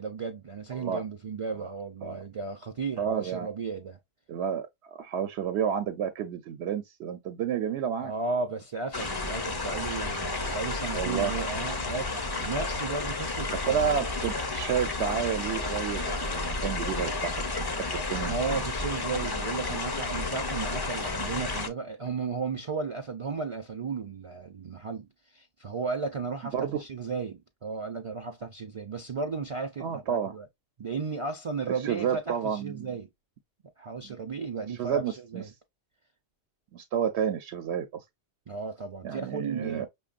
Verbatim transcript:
ده بجد انا ساكن اه جنبه في امبابة، اه والله اه ده خطير اه حوش يعني الربيع ده. لا، حواوشي الربيع، وعندك بقى كبده البرنس، ده انت الدنيا جميله معاك. اه بس قفل للاسف، بقاله بقاله سنتين والله. اهو، اه قافل نفس برضه قصة بس انا الكبدة. كنت شايف دعايه ليه قريب عن مكان جديد هيفتحه، انت شفت منه؟ اه في الشيء ازاي بيقول لك انا هفتح من ساعة ما قفل عندنا في امبابة، هم هو مش هو اللي قفل ده، هم اللي قفلوا له ال- المحل. فهو قال لك انا اروح افتح في برضه. الشيخ زايد، هو قال لك اروح افتح في الشيخ زايد، بس برضه مش عارف اه يفتح لحد طبعا. دلوقتي، لاني اصلا الشيخ الربيعي زايد فتح في الشيخ طبعا. زايد. حواوشي الربيعي بقى ليه الشيخ فرع زايد في الشيخ مس... زايد. مس... مستوى تاني الشيخ زايد اصلا. اه طبعا في يعني اخوه